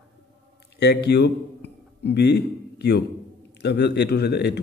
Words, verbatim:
a cube b cube তাৰপিছত এইটো হৈছে এইটো